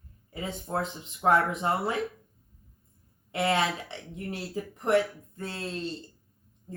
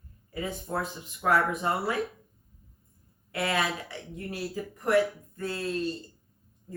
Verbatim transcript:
It is for subscribers only. And you need to put the